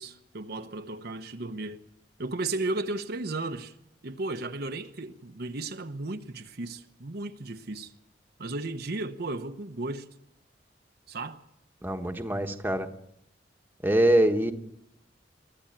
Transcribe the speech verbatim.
eu boto pra tocar antes de dormir. Eu comecei no yoga tem uns três anos. E, pô, já melhorei. incri- No início era muito difícil. Muito difícil. Mas hoje em dia, pô, eu vou com gosto. Sabe? Não, bom demais, cara. É, e